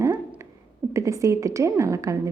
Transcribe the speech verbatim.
உப்பு இதை சேர்த்துட்டு நல்லா கலந்து